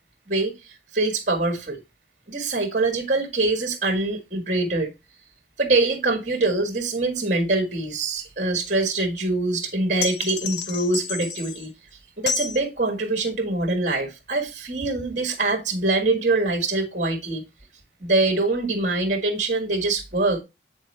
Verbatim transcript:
way feels powerful. This psychological case is underrated. For daily computers, this means mental peace. Uh, stress reduced indirectly improves productivity. That's a big contribution to modern life. I feel these apps blend into your lifestyle quietly. They don't demand attention, they just work.